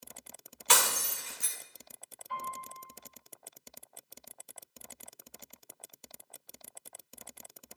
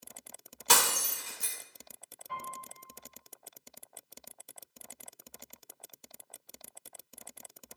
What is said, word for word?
(no speech)